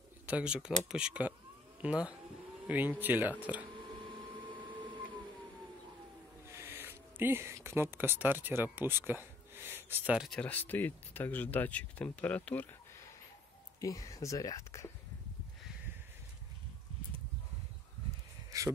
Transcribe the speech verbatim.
Также кнопочка на вентилятор. И кнопка стартера, пуска стартера. Стоит также датчик температуры и зарядка.